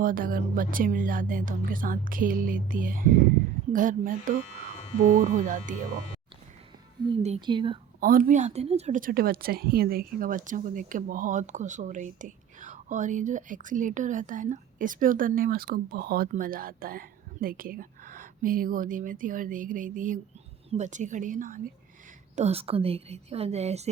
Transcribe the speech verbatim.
बहुत अगर बच्चे मिल जाते हैं तो उनके साथ खेल लेती है। घर में तो बोर हो जाती है वो। ये देखिएगा और भी आते हैं ना छोटे छोटे बच्चे, ये देखिएगा बच्चों को देख के बहुत खुश हो रही थी। और ये जो एक्सीलेटर रहता है ना, इस पे उतरने में उसको बहुत मज़ा आता है। देखिएगा मेरी गोदी में थी और देख रही थी, ये बच्ची खड़ी है ना आगे, तो उसको देख रही थी और जैसे